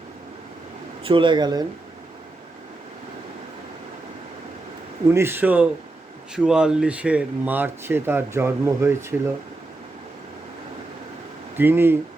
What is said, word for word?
চলে গেলেন উনিশশো চুয়াল্লিশের মার্চে তার জন্ম হয়েছিল। তিনি